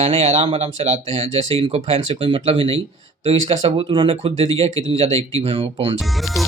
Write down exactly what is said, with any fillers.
गाने आराम आराम से लाते हैं, जैसे इनको फैन से कोई मतलब ही नहीं। तो इसका सबूत उन्होंने खुद दे दिया है कितनी ज़्यादा एक्टिव हैं वो पवन सिंह।